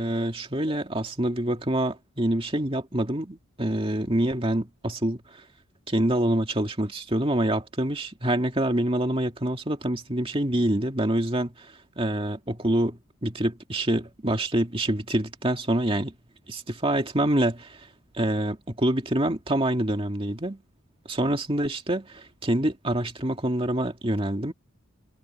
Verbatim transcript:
Ee, şöyle aslında bir bakıma yeni bir şey yapmadım. Ee, niye ben asıl kendi alanıma çalışmak istiyordum ama yaptığım iş her ne kadar benim alanıma yakın olsa da tam istediğim şey değildi. Ben o yüzden e, okulu bitirip işe başlayıp işi bitirdikten sonra yani istifa etmemle e, okulu bitirmem tam aynı dönemdeydi. Sonrasında işte kendi araştırma konularıma yöneldim.